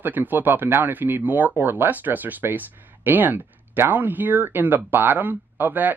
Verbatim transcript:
that can flip up and down if you need more or less dresser space. And down here in the bottom of that